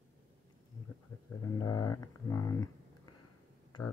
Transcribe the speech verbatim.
Get back there and uh, come on. Drop